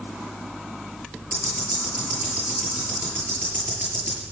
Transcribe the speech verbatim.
(no speech)